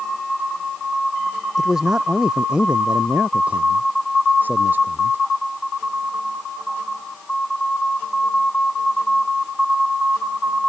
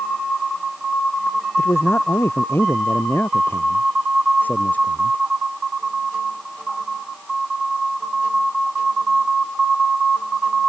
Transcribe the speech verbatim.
"It was not only from England that America came," said Miss Grant.